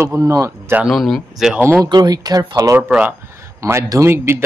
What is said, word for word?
গুৰুত্বপূৰ্ণ জাননী যে সমগ্ৰ শিক্ষাৰ ফালৰ পৰা মাধ্যমিক বিদ্যালয়